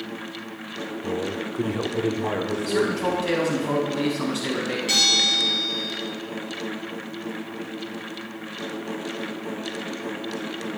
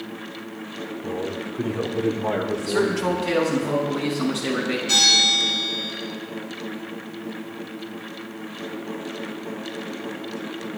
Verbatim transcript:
Could you help put in higher? Certain troll tales and folk beliefs on which they were based.